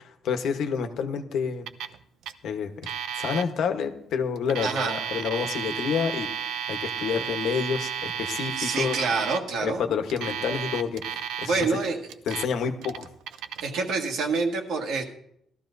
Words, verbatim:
por así decirlo, mentalmente eh, sana, estable, pero claro, para, para la Ajá. psiquiatría y hay que estudiar remedios Sí, específicos, claro, eh, claro. patologías mentales y como que eso Bueno, se, eh, te enseña muy poco. es que precisamente por, eh,